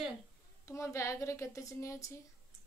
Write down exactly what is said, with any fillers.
ତୁମ ବ୍ୟାଗରେ କେତେ ଚିନି ଅଛି?